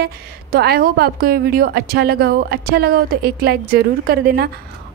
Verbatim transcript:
तो I hope आपको ये वीडियो अच्छा लगा हो अच्छा लगा हो तो एक लाइक ज़रूर कर देना